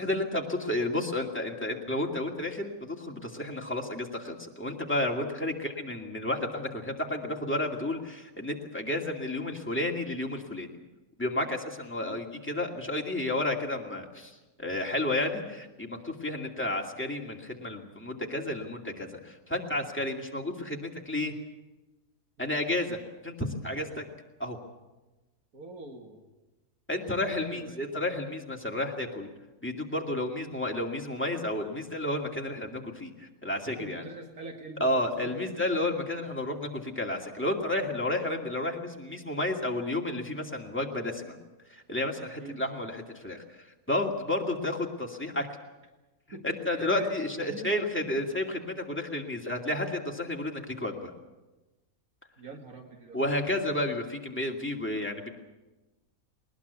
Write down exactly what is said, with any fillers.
ده اللي انت بتدخل يعني. بص انت انت انت لو انت وانت داخل بتدخل بتصريح ان خلاص اجازتك خلصت، وانت بقى وانت خارج كاري من من الوحده بتاعتك والوحده بتاعتك بتاخد ورقه بتقول ان انت في اجازه من اليوم الفلاني لليوم الفلاني. بيبقى معاك اساسا اي دي كده، مش اي دي، هي ورقه كده م- آه، حلوه يعني، يبقى مكتوب فيها ان انت عسكري من خدمه لمده كذا للمده كذا. فانت عسكري مش موجود في خدمتك ليه؟ انا اجازه. فين تصريح اجازتك اهو. اوه. انت رايح الميز، انت رايح الميز مثلا رايح تاكل، بيدوك برضو لو ميز مو... لو ميز مميز، او الميز ده اللي هو المكان اللي احنا بناكل فيه العساكر كنت يعني. لسه اسالك ايه الميز اه الميز ده اللي هو المكان اللي احنا بنروح ناكل فيه كالعساكر. لو انت رايح لو رايح لو رايح ميز ميز مميز، او اليوم اللي فيه مثلا وجبه دسمه اللي هي مثلا حته لحمه ولا حته فراخ، برضه برضه بتاخد تصريح اكل. انت دلوقتي شا- شايل خد... سايب خدمتك وداخل الميز، هتلاقي هات لي التصريح اللي بيقول انك ليك وجبه. يا نهار ابيض. وهكذا بقى بيبقى في كميه في يعني